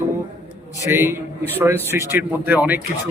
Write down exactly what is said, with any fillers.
কিন্তু সেই ঈশ্বরের সৃষ্টির মধ্যে অনেক কিছু